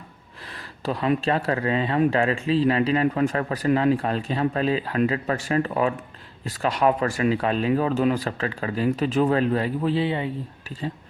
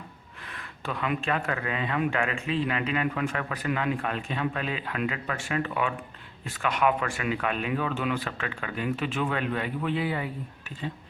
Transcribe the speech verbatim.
तो हम क्या कर रहे हैं, हम directly ninety nine point five percent ना निकाल के हम पहले हंड्रेड परसेंट और इसका हाफ परसेंट निकाल लेंगे और दोनों सब्ट्रैक्ट कर देंगे, तो जो वैल्यू आएगी वो यही आएगी। ठीक है।